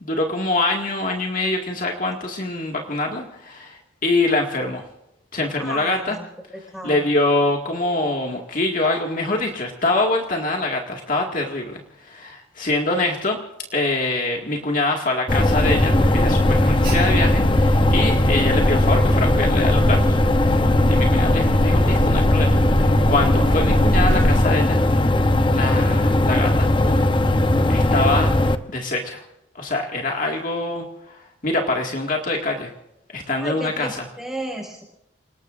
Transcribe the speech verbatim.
Duró como año, año y medio, quién sabe cuánto sin vacunarla y la enfermó. Se enfermó la Ay, qué gata, le pecado. dio como moquillo, algo, mejor dicho, estaba vuelta a nada la gata, estaba terrible. Siendo honesto, eh, mi cuñada fue a la casa de ella porque ella supuestamente se iba de viaje y ella le pidió el favor que fuera a cuidarle a los gatos. Y mi cuñada le dijo, listo, no hay problema. Cuando fue mi cuñada a la casa de ella, la, la gata estaba deshecha. O sea, era algo, mira, parecía un gato de calle, estando en Ay, qué una casa. tristeza.